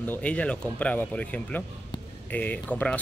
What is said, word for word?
Cuando ella los compraba, por ejemplo, eh, compraba